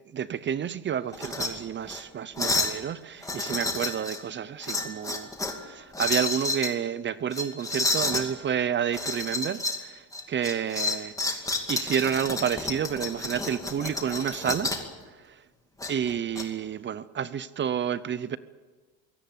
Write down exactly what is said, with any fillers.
de pequeño sí que iba a conciertos así más, más metaleros y sí me acuerdo de cosas así como... Había alguno que me acuerdo, un concierto, no sé si fue A Day to Remember, que hicieron algo parecido, pero imagínate el público en una sala y bueno, has visto El Príncipe